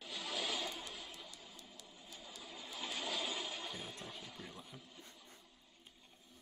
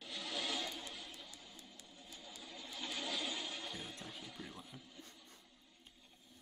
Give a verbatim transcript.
Yeah, that's actually pretty loud.